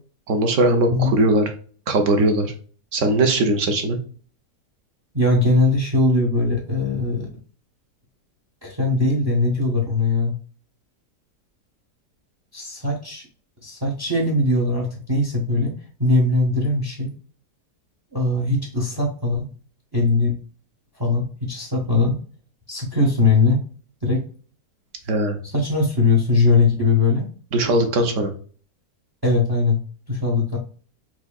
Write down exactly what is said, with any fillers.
Ondan sonra hemen Hı. kuruyorlar. Kabarıyorlar. Sen ne sürüyorsun saçına? Ya genelde şey oluyor böyle eee, krem değil de ne diyorlar ona ya? Saç saç jeli mi diyorlar artık neyse böyle nemlendiren bir şey. Aa, hiç ıslatmadan elini falan hiç ıslatmadan sıkıyorsun eline direkt He, saçına sürüyorsun jöle gibi böyle. duş aldıktan sonra. Evet aynen duş aldıktan.